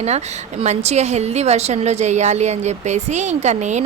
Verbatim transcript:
మంచిగా హెల్దీ వర్షన్లో చేయాలి అని చెప్పేసి ఇంకా నేను